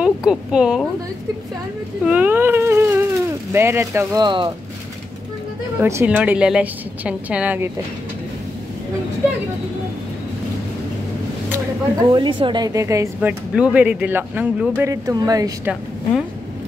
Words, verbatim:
Ako po. ಬೇರೆ ತಗೋ ರುಚಿ ನೋಡಿ ಇಲ್ಲೆಲ್ಲ ಎಷ್ಟು ಚೆನ್ನ ಚೆನ್ನಾಗಿದೆ. ಗೋಲಿ ಸೋಡಾ ಇದೆ ಗೈಸ್, ಬಟ್ ಬ್ಲೂಬೆರಿ ಇದಿಲ್ಲ. ನಂಗೆ ಬ್ಲೂಬೆರಿ ತುಂಬ ಇಷ್ಟ. ಹ್ಞೂ